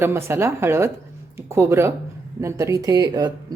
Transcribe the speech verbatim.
गरम मसाला, हळद, खोबरं, नंतर इथे